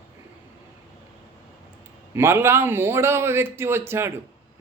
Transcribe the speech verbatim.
మళ్ళా మూడవ వ్యక్తి వచ్చాడు.